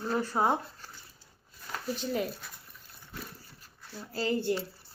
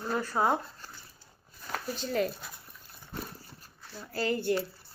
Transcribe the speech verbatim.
এগুলো সব বুঝলে। এই যে